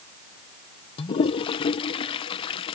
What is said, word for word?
(no speech)